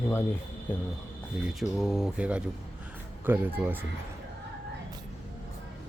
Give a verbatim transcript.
많이 여기 쭉 해가지고 걸어 두었습니다.